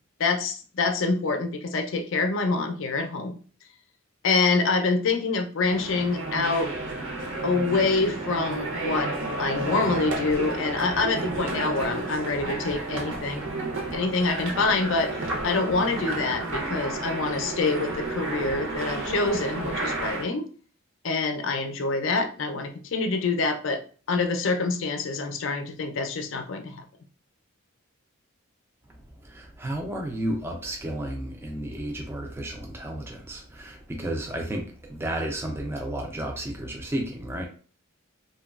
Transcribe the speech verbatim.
That's that's important because I take care of my mom here at home, and I've been thinking of branching out away from what I normally do, and I I'm at the point now where I'm I'm ready to take anything anything I can find, but I don't wanna do that because I wanna stay with the career that I've chosen, which is writing, and I enjoy that, and I wanna continue to do that, but under the circumstances, I'm starting to think that's just not going to happen. How are you upskilling in the age of artificial intelligence? Because I think that is something that a lot of job seekers are seeking, right?